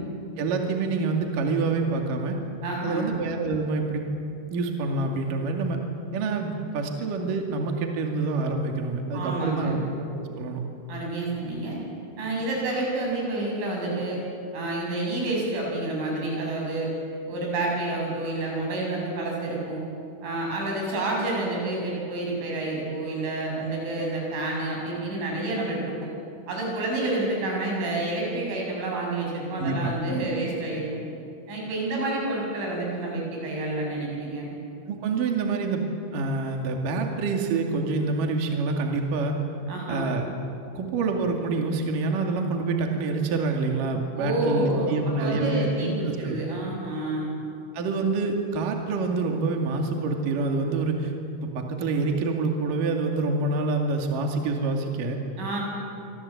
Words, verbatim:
எல்லாத்தையுமே நீங்க வந்து கழிவாவே பார்க்காம, அத ஆஹா. வந்து வேற விதமா எப்படி யூஸ் பண்ணலாம் அப்படின்ற மாரி நம்ம ஏன்னா ஃபர்ஸ்ட்டு வந்து நம்மகிட்ட இருந்து தான் ஆரம்பிக்கணுங்க. அதுக்கப்புறம் ஆமாங்க. தான் யூஸ் பண்ணணும். அருமையா சொன்னீங்க. அ இத தவிர்த்து வந்து இப்ப வீட்ல வந்துட்டு, அ இந்த இ வேஸ்ட் அப்படிங்கிற மாதிரி, அதாவது ஒரு பேட்டரி ஆகட்டும், இல்ல மொபைல் வந்து பழசு இருக்கும். அ அல்லது சார்ஜர் வந்துட்டு கெட்டு போய் ரிப்பேர் ஆகியிருக்கும். இல்ல வந்துட்டு இந்த ஃபேனு அப்படி இப்படின்னு நெறைய நம்மள்ட்ட இருக்கும். அதுவும் குழந்தைகள் இருந்துட்டாங்கன்னா, இந்த எலக்ட்ரிக் ஐட்டம்லாம் வாங்கி வச்சிருப்போம். அதெல்லாம் கண்டிப்பா. வந்து வேஸ்ட் ஆயிருக்கும். அ இப்ப இந்த மாரி பொருட்கள வந்துட்டு நம்ம எப்படி கையாளலாம்னு நெனைக்கிறீங்க? நம்ம கொஞ்சம் இந்த மாரி இந்த அ இந்த பேட்டரீஸு கொஞ்சம் இந்த மாரி விஷயங்கள்லாம் கண்டிப்பா அ ஆஹா. குப்பைக்குள்ள போடுறதுக்கு முன்னாடி யோசிக்கணும். ஏன்னா, அதெல்லாம் கொண்டு போய் டக்குனு எரிச்சர்றாங்க இல்லைங்களா? ஓ! பேட்டரி லித்தியம் அப்ப நெறைய வந்து வந்து தீ பிடிச்சிருது. ஆஹா. அது வந்து காற்ற வந்து ரொம்பவே மாசுபடுத்திரும். அது வந்து ஒரு இப்ப பக்கத்துல எரிக்கிறவங்களுக்கு கூடவே அது வந்து ரொம்ப நாள் அந்த சுவாசிக்க சுவாசிக்க ஆ.